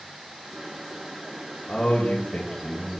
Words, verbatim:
Oh, you pick two.